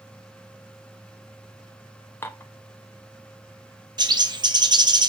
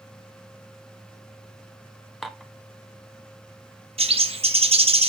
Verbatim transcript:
(no speech)